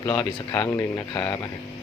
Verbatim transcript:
รอบอีกสักครั้งหนึ่งนะครับ